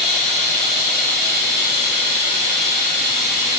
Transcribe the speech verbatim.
(no speech)